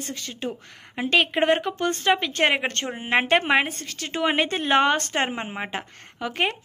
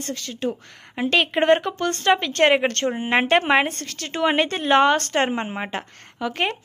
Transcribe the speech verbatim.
Sixty two అంటే ఇక్కడ వరకు ఫుల్ స్టాప్ ఇచ్చారు ఇక్కడ చూడండి, అంటే మైనస్ సిక్స్టీ టూ అనేది లాస్ట్ టర్మ్ అనమాట. ఓకే,